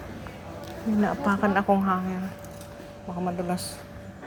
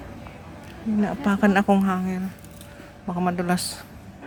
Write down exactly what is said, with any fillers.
Naapakan akong hangin. Baka madulas.